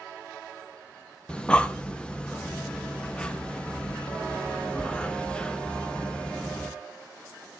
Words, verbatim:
(no speech)